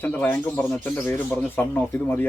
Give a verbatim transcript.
അച്ഛൻ്റെ റാങ്കും പറഞ്ഞ് അച്ഛൻ്റെ പേരും പറഞ്ഞ് സൺ ഓഫ് ഇത് മതി